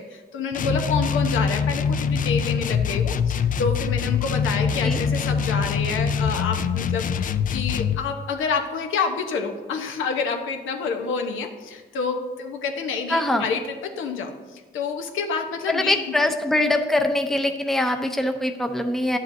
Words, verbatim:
तो उन्होंने बोला कौन-कौन जा रहा है, पहले कुछ डिटेल देने लग गए वो। तो फिर मैंने उनको बताया कि जी। ऐसे-ऐसे सब जा रहे हैं, अ, आप मतलब कि आप अगर आपको है कि आप भी चलो अगर आपको इतना भरो वो नहीं है, तो तो वो कहते नहीं, हाँ, नहीं हाँ। हमारी ट्रिप है तुम जाओ। तो उसके बाद मतलब मतलब एक ये ट्रस्ट बिल्डअप करने के लिए कि नहीं आप ही चलो कोई प्रॉब्लम नहीं है।